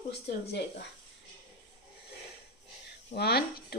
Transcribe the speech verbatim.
उस तरफ जाएगा। One two